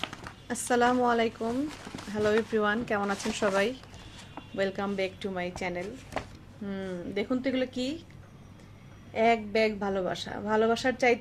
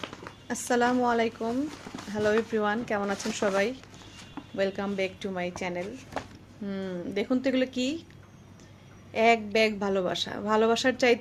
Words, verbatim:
আসসালামু আলাইকুম, hello everyone, কেমন আছেন সবাই? Welcome back to my channel. হুম দেখুন তো এগুলো কি? এক ব্যাগ ভালোবাসা। ভালোবাসার চাইতে